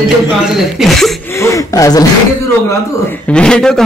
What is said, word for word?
video कहां से रोक रहा तू वीडियो